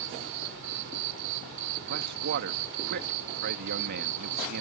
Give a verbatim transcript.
Less water, quick, cried the young man. You'll see